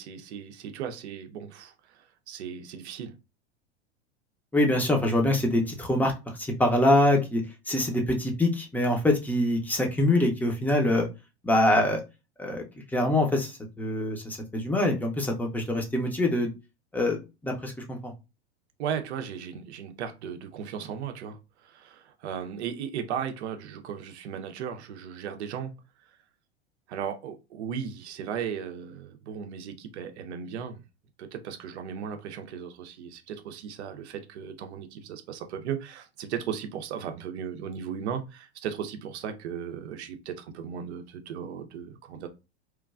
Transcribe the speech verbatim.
C'est c'est c'est tu vois, c'est bon, pff, c'est c'est difficile. Oui, bien sûr, enfin, je vois bien que c'est des petites remarques par-ci par-là, qui c'est c'est des petits pics, mais en fait qui qui s'accumulent et qui au final, heu, bah, heu heu, clairement en fait ça te ça ça te fait du mal et puis en plus ça t'empêche de rester motivé de heu, d'après ce que je comprends. Ouais, tu vois, j'ai j'ai une j'ai une perte de de confiance en moi, tu vois? Hem et et et pareil, tu vois, je comme je suis manager, je je gère des gens. Alors o oui, c'est vrai, heu, bon, mes équipes, elles elles m'aiment bien, peut-être parce que je leur mets moins la pression que les autres aussi. C'est peut-être aussi ça, le fait que dans mon équipe, ça se passe un peu mieux. C'est peut-être aussi pour ça, enfin un peu mieux au niveau humain, c'est peut-être aussi pour ça que j'ai peut-être un peu moins de de de de comment dire?